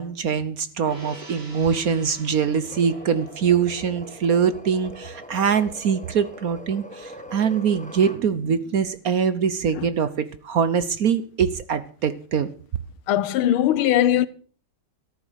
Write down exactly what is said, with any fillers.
giant storm of emotions, jealousy, confusion, flirting, and secret plotting, and we get to witness every second of it. Honestly, it's addictive. Absolutely, and you